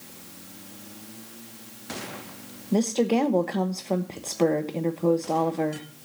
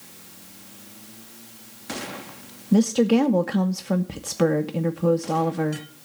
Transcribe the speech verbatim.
Mister Gamble comes from Pittsburgh, interposed Oliver.